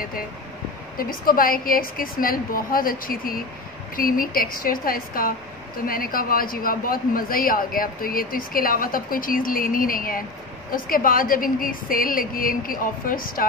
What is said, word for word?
थे। जब इसको बाय किया इसकी स्मेल बहुत अच्छी थी, क्रीमी टेक्सचर था इसका, तो मैंने कहा वाह जी वाह, बहुत मज़ा ही आ गया। अब तो ये तो इसके अलावा तब कोई चीज़ लेनी नहीं है। तो उसके बाद जब इनकी सेल लगी है, इनकी ऑफ़र स्टार्ट